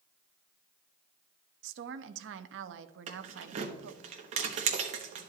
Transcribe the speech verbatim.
Storm and Time allied were now fighting for Hope.